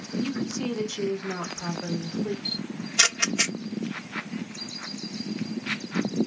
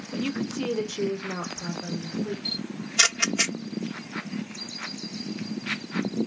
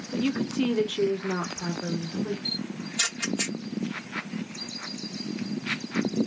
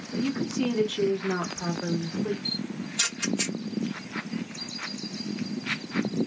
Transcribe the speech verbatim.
But you can see that she is not properly asleep.